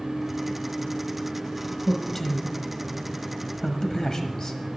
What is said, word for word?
Book two of the Passions.